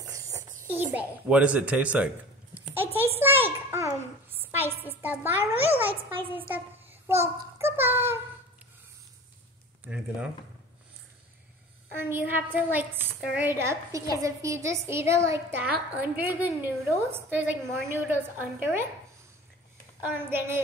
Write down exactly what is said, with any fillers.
eBay. What does it taste like? It tastes like um spicy stuff, but I really like spicy stuff. Well, goodbye. Anything else? Um, you have to like stir it up because yeah. if you just eat it like that under the noodles, there's like more noodles under it. Um, then it